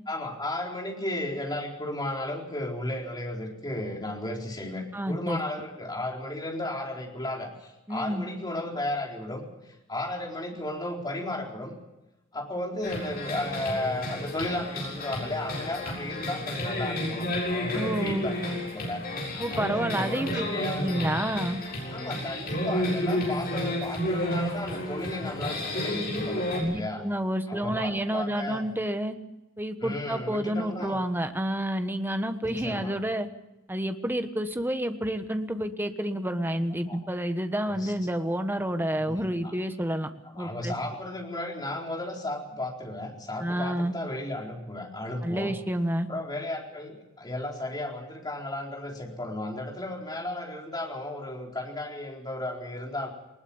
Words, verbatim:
ஆமா. ஆறு மணிக்கு என்னால் கூடுமான அளவுக்கு உள்ளே நுழைவதற்கு நான் முயற்சி செய்வேன். ஆ கூடுமான சரி. அளவிற்கு ஆறு மணியிலிருந்து 6:30க்குள்ளாக. ஆறு ம். மணிக்கு உணவு தயாராகிவிடும். ஆறரை மணிக்கு உணவு பரிமாறப்படும். அப்போ வந்து இந்த அ அந்த தொழிலாளிகள் வந்துருவாங்க இல்லையா? அந்த நேரம் அங்க இருந்தா கொஞ்சம் நல்லா இருக்கும். ஓ! அவங்களோட ஃபீட்பேக் எடுத்துக் கொள்ள. ஓ! பரவால்ல. அதையும் செஞ்சு வச்சுட்டீங்களா? ஆமா கண்டிப்பா. இதெல்லாம் பார்க்கணும். பார்க்கிறதுனால தான் அந்த தொழிலை நம்மளால புரிந்து கொள்ள முடியும் இல்லையா? கண்டிப்பாங்க. ஒரு சிலவங்கலாம் ஏனோ அதனால தானோன்ட்டு போய் குடுத்தா ம் போதும்ன்னு விட்டுட்டோம்னா விட்டுருவாங்க. ஆ நீங்க ஆனா போய் நிச்சயமா. அதோட அது எப்படி இருக்கு? சுவை எப்படி இருக்குன்ட்டு போய் கேட்குறீங்க பாருங்க. இந்த இப்ப இதுதான் வந்து இந்த ஓனரோட ஒரு இதுவே சொல்லலாம். ஒரு அவன் பிளஸ். சாப்பிடுறதுக்கு முன்னாடி நான் முதல்ல சாப்பிட்டு பார்த்துருவேன். சாப்பிட்டு பார்த்துட்டு ஆ தான் வெளியில அனுப்புவேன். நல்ல அனுப்புவோம். விஷயங்க. அப்புறம் வேலையாட்கள் எல்லாம் சரியா வந்திருக்காங்களான்றத செக் பண்ணணும். அந்த இடத்துல ஒரு மேலாளர் இருந்தாலும், ஒரு கண்காணி என்பவர் அங்க இருந்தாலும்